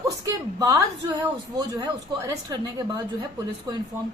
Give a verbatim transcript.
उसके बाद जो है वो जो है उसको अरेस्ट करने के बाद जो है पुलिस को इन्फॉर्म